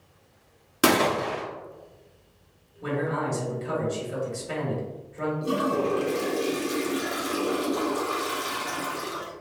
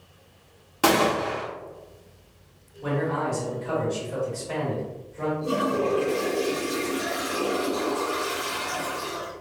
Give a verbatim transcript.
When her eyes had recovered, she felt expanded, drunk.